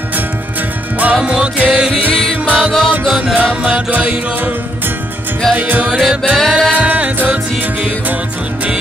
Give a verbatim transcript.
Amokeri magogonda madwairo Gayore bere totigi ontundi